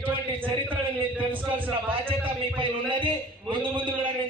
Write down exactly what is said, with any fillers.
ఇటువంటి చరిత్రను మీరు తెలుసుకోవాల్సిన బాధ్యత మీపై ఉన్నది. ముందు ముందు కూడా